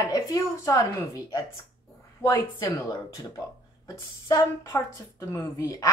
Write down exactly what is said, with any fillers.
And if you saw the movie, it's quite similar to the book, but some parts of the movie